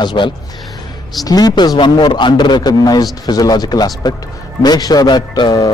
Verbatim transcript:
as well. Sleep is one more under-recognized physiological aspect. Make sure that uh,